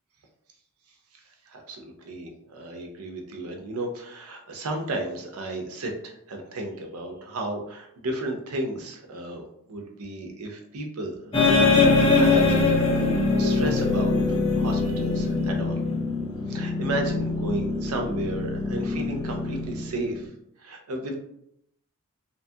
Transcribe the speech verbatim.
Absolutely, I agree with you. And you know, sometimes I sit and think about how different things uh, would be if people didn't have to stress about hospitals at all. Imagine going somewhere and feeling completely safe uh, with